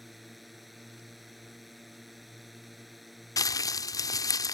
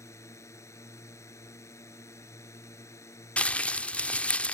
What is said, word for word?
(no speech)